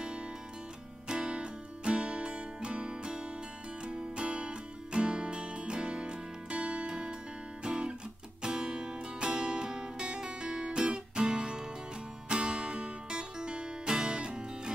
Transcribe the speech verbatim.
(no speech)